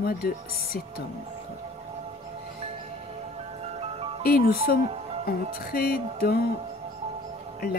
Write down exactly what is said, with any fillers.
mois de septembre. Et nous sommes entrés dans